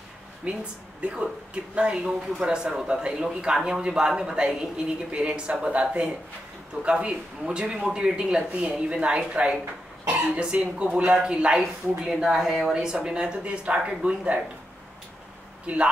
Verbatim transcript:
Means देखो कितना इन लोगों के ऊपर असर होता था। इन लोगों की कहानियाँ मुझे बाद में बताई गई, इन्हीं के पेरेंट्स सब बताते हैं, तो काफ़ी मुझे भी मोटिवेटिंग लगती है। इवन आई ट्राइड, जैसे इनको बोला कि लाइट फूड लेना है और ये सब लेना है, तो दे स्टार्टेड डूइंग दैट कि